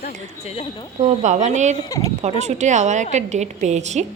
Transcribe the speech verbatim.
তো বাবানের ফটোশ্যুটে আবার একটা ডেট পেয়েছি।